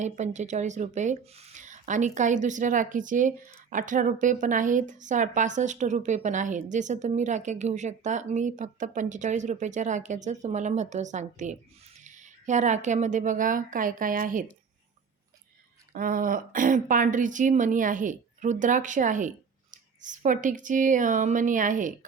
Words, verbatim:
आहे पंचेचाळीस रुपये आणि काही दुसऱ्या राखीचे अठरा रुपये पण आहेत, सा पासष्ट रुपये पण आहेत. जसं तुम्ही राख्या घेऊ शकता. मी फक्त पंचेचाळीस रुपयाच्या राख्याचं तुम्हाला महत्त्व सांगते. ह्या राख्यामध्ये बघा काय काय आहेत. पांढरीची मणी आहे, रुद्राक्ष आहे, स्फटिकची मणी आहे,